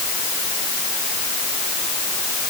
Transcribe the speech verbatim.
(no speech)